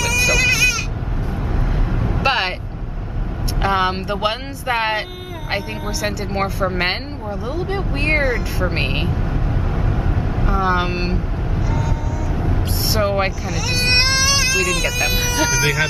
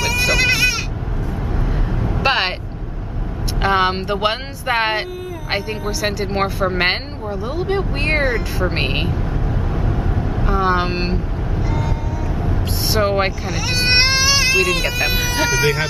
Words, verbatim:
with soaps. But um, the ones that I think were scented more for men were a little bit weird for me. Um, so I kind of just, we didn't get them. Did they have